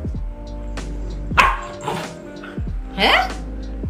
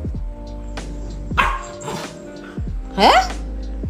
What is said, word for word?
Hä?